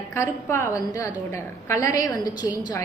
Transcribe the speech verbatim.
கருப்பாக வந்து அதோட கலரே வந்து சேஞ்ச் ஆகி